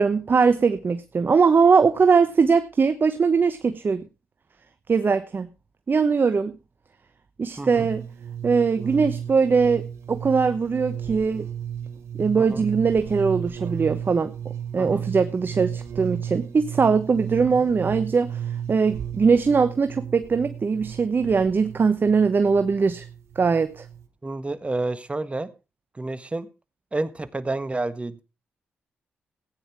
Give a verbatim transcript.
Paris'e gitmek istiyorum. Ama hava o kadar sıcak ki başıma güneş geçiyor gezerken. Yanıyorum. Hı hı. İşte e, güneş böyle o kadar vuruyor ki e, Hı böyle hı. cildimde lekeler oluşabiliyor falan. Hı E, o hı. sıcakta dışarı çıktığım için. Hiç sağlıklı bir durum olmuyor. Ayrıca e, güneşin altında çok beklemek de iyi bir şey değil. Yani cilt kanserine neden olabilir gayet. Şimdi e, şöyle güneşin en tepeden geldiği